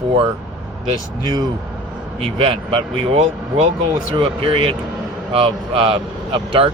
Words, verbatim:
for this new event. But we will will go through a period of uh, of dark